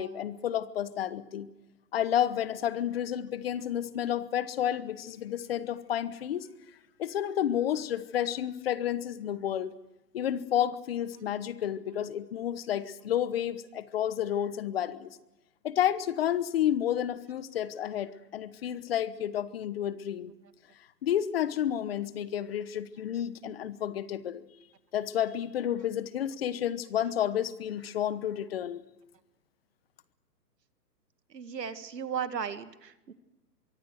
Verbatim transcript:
and full of personality. I love when a sudden drizzle begins and the smell of wet soil mixes with the scent of pine trees. It's one of the most refreshing fragrances in the world. Even fog feels magical because it moves like slow waves across the roads and valleys. At times, you can't see more than a few steps ahead, and it feels like you're talking into a dream. These natural moments make every trip unique and unforgettable. That's why people who visit hill stations once always feel drawn to return. Yes, you are right.